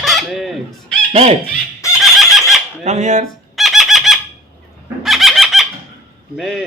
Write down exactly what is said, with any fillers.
Next. Next. Come here. Next.